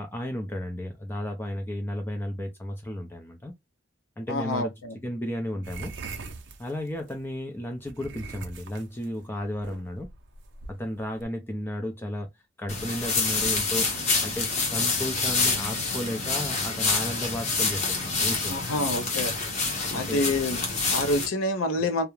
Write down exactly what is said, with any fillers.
ఆయనుంటాడండి. దాదాపు ఆయనకి నలభై నలభై ఐదు సంవత్సరాలుంటాయన్నమాట. అంటే మేము ఆహా! ఆ రోజు ఓకే. చికెన్ బిర్యానీ వండాము. అలాగే అతన్ని లంచ్‌కి గూడా పిలిచామండి. లంచ్ ఒక ఆదివారం నాడు. అతను రాగానే తిన్నాడు. చాలా కడుపు నిండా తిన్నాడు. ఎంతో అంటే సంతోషాన్ని ఆపుకోలేక అతను ఆనంద బాష్పాలు చేశాడు. ఆహా! ఓకే. అది ఆ రుచిని మళ్ళీ మ